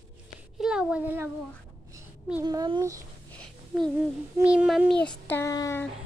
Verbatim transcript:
El agua de la boda. Mi mami, mi, mi mami está